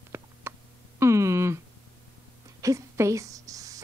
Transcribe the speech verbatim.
Mm. His face